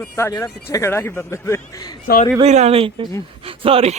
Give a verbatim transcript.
ਕੁੱਤਾ ਜਿਹੜਾ ਪਿੱਛੇ ਖੜਾ ਸੀ ਬੰਦੇ ਦੇ। ਸੌਰੀ ਬਈ ਰਾਣੀ, ਸੌਰੀ।